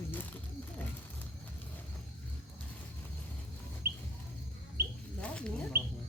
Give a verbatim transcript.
Đó nữa.